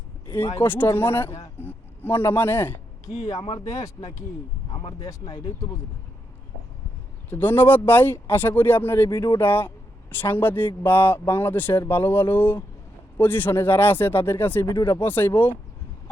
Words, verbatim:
এই কষ্ট আর মনে মনটা মানে কি আমার দেশ নাকি আমার দেশ না এটাই তো বুঝি না। তো ধন্যবাদ ভাই, আশা করি আপনার এই ভিডিওটা সাংবাদিক বা বাংলাদেশের ভালো ভালো পজিশনে যারা আছে তাদের কাছে ভিডিওটা পৌঁছাইব।